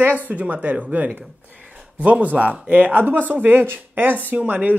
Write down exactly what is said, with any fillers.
excesso de matéria orgânica? Vamos lá. É, adubação verde é sim um manejo